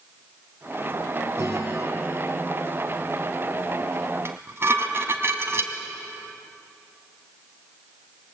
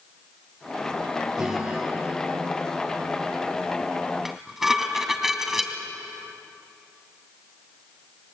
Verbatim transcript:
(no speech)